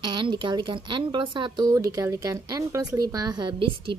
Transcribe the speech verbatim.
N dikalikan N plus satu dikalikan N plus lima habis di